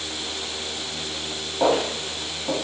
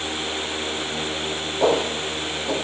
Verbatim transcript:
(no speech)